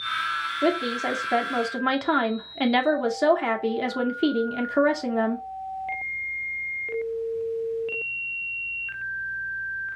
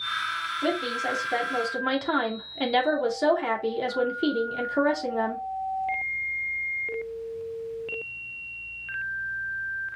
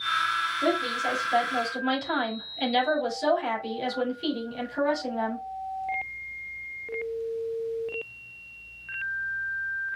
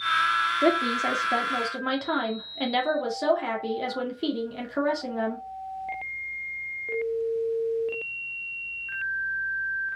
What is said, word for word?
With these I spent most of my time, and never was so happy as when feeding and caressing them.